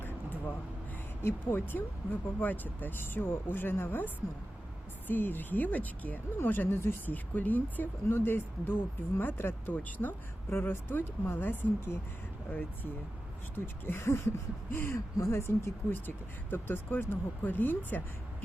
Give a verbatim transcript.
два. І потім ви побачите, що уже на весну з цієї ж гілочки, ну може не з усіх колінців, ну десь до пів метра точно проростуть малесенькі е, ці штучки, малесенькі кущики. Тобто з кожного колінця